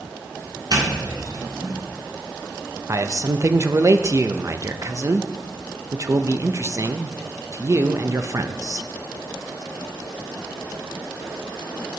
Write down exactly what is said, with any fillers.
I have something to relate to you, my dear cousin, which will be interesting to you and your friends.